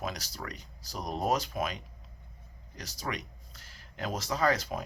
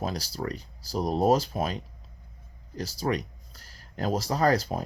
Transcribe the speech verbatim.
point is three. So the lowest point is three. And what's the highest point?